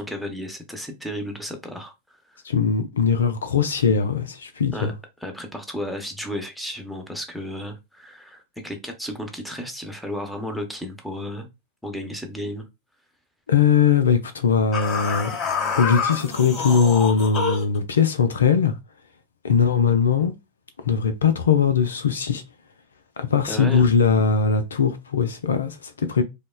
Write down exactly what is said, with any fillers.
un cavalier, c'est assez terrible de sa part. C'est une une erreur grossière, ouais, si je puis Ouais, dire. ouais, prépare-toi à vite jouer effectivement parce que, heu, avec les quatre secondes qui te restent, il va falloir vraiment lock-in pour, heu, pour gagner cette game. Heu, bah, écoute, on va l'objectif, c'est de connecter nos nos nos pièces entre elles et normalement, on devrait pas trop avoir de soucis. À part Ah s'il ouais? bouge la la tour pour essayer voilà, ça c'était prévu.